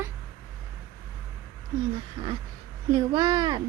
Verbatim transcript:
นี่นะคะหรือว่า